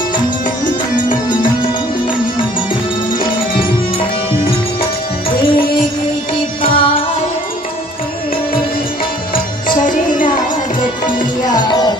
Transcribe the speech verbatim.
शरणागतिया